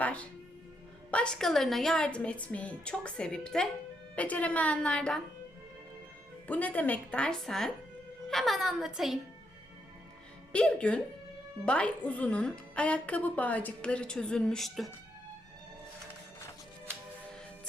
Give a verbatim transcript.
var. Başkalarına yardım etmeyi çok sevip de beceremeyenlerden. Bu ne demek dersen hemen anlatayım. Bir gün Bay Uzun'un ayakkabı bağcıkları çözülmüştü.